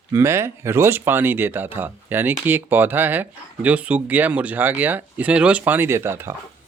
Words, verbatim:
मैं रोज़ पानी देता था, यानी कि एक पौधा है जो सूख गया, मुरझा गया, इसमें रोज़ पानी देता था।